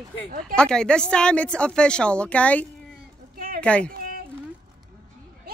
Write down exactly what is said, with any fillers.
Okay. Okay, this time it's official, okay? Okay.